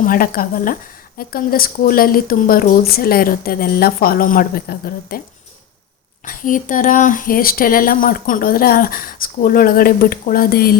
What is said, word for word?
ಮಾಡೋಕ್ಕಾಗಲ್ಲ. ಯಾಕಂದರೆ ಸ್ಕೂಲಲ್ಲಿ ತುಂಬ ರೂಲ್ಸ್ ಎಲ್ಲ ಇರುತ್ತೆ, ಅದೆಲ್ಲ ಫಾಲೋ ಮಾಡಬೇಕಾಗಿರುತ್ತೆ. ಈ ಥರ ಹೇರ್ ಸ್ಟೈಲೆಲ್ಲ ಮಾಡ್ಕೊಂಡು ಹೋದರೆ ಸ್ಕೂಲ್ ಒಳಗಡೆ ಬಿಟ್ಕೊಳ್ಳೋದೇ ಇಲ್ಲ.